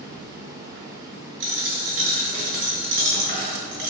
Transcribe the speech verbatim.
(no speech)